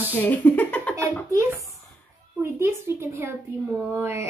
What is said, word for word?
Okay. And this, with this we can help you more.